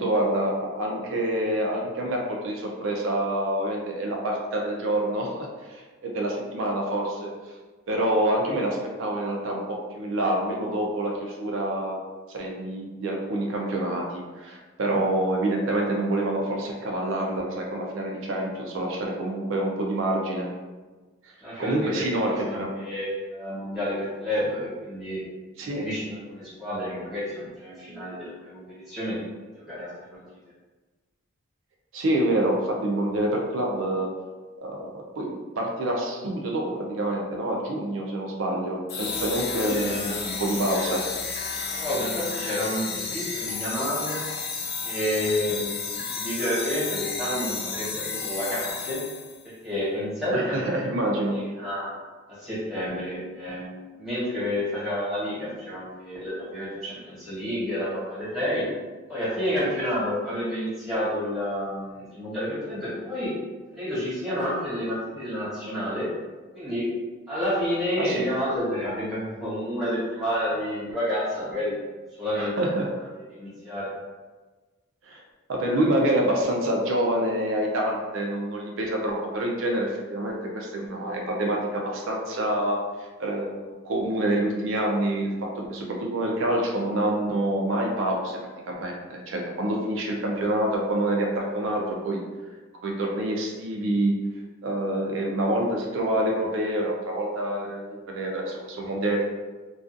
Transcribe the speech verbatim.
Guarda, anche, anche a me ha colto di sorpresa, ovviamente è la partita del giorno e della settimana forse, però anche me l'aspettavo in realtà un po' più in là, almeno dopo la chiusura, sai, di, di alcuni campionati, però evidentemente non volevano forse accavallarla, sai, con la finale di Champions o lasciare comunque un po' di margine. Anche Comunque sì, perché no, effettivamente. consideriamo che il mondiale per club, quindi Sì, capisci per alcune squadre che magari sono già in finale di alcune competizioni, giocare altre partite. sì, è vero, infatti il mondiale per club eh, poi partirà subito dopo praticamente, no? A giugno se non sbaglio, senza neanche un, un po' di pausa. Oh, infatti c'era un servizio di Yamal che ti dice che quest'anno avrebbe avuto vacanze perché è iniziato il Immagino. campionato a, a settembre, eh, mentre faceva la Liga, faceva anche l- ovviamente Champions League, la Coppa dei Re, poi a fine campionato avrebbe iniziato il, um, il Mondiale per Club e poi credo ci siano anche delle partite della nazionale, quindi alla Ah fine sì? Yamal avrebbe un po' una settimana di, di vacanza, magari solamente prima di, di iniziare. Vabbè, lui magari è abbastanza giovane e aitante, non, non gli pesa troppo, però in genere effettivamente questa è una, è una tematica abbastanza eh, comune negli ultimi anni, il fatto che soprattutto nel calcio non hanno mai pause praticamente, cioè da quando finisce il campionato e quando ne riattacca un altro, poi con i tornei estivi, eh, e una volta si trova l'europeo, l'altra volta eh, comunque ne- adesso questo mondiale